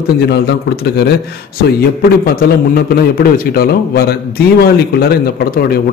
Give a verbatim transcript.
இருபத்தஞ்சு நாள் தான் கொடுத்துருக்காரு. ஸோ எப்படி பார்த்தாலும் முன்ன பின்ன எப்படி வச்சுக்கிட்டாலும் வர தீபாவளிக்குள்ளார இந்த படத்தோடைய